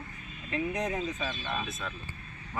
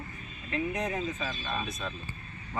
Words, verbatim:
రెండే రెండు సార్లు రెండు సార్లు